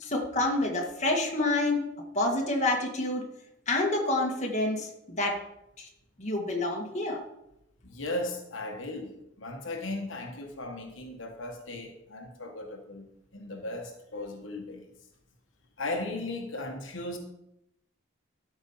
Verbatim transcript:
So come with a fresh mind, a positive attitude, and the confidence that you belong here. Yes, I will. Once again, thank you for making the first day unforgettable in the best possible ways. I really confused